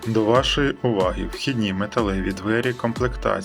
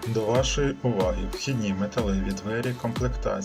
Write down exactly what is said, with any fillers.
До вашої уваги вхідні металеві двері комплектації